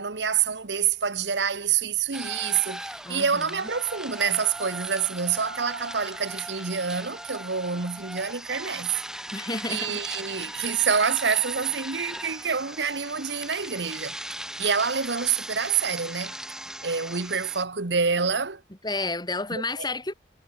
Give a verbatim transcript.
nomeação desse pode gerar isso, isso e isso. Uhum. E eu não me aprofundo nessas coisas, assim. Eu sou aquela católica de fim de ano, que eu vou no fim de ano e quermesse. E que são as festas, assim, que, que eu me animo de ir na igreja. E ela levando super a sério, né? É, o hiperfoco dela... É, o dela foi mais sério que o